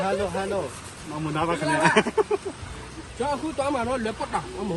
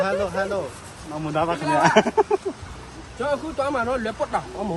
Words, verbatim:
Hello, hello. Mà muốn đá vào cái này. Cho khu toán mà nó lướt bắt đảo.